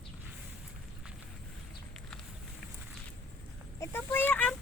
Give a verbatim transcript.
Ito po yung